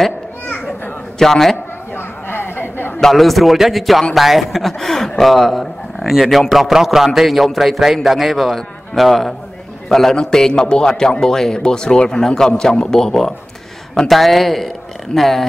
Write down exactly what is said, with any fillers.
chọn ấy đỏ lư sùa chứ chọn đại nhiệt nhôm pro pro còn thế nhôm tray tray đang nghe vào và lời nó tiền mà bố họ chọn bố hề bố sùa phần nó còn trong một bố bộ bàn tay nè